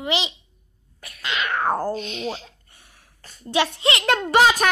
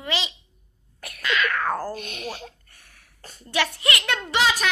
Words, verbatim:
Ow. Just hit the button.